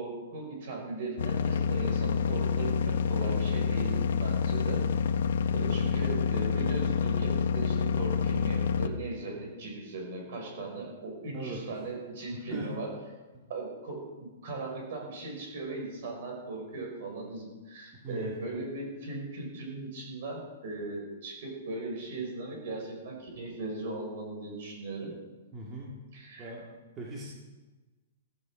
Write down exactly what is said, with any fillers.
Korku bir takdirde insanın korkuları kolay bir şey değil bence de. Çünkü biliyorsunuz ki işte korku filmlerinde neyse cin üzerine kaç tane, o üç yüz tane cin filmi var. Karanlıktan bir şey çıkıyor ve insanlar korkuyor falan. Ee, böyle bir film kültürünün içinden e, çıkıp böyle bir şey izlemek gerçekten keyif verici olmalı diye düşünüyorum. Hı hı. Ya, peki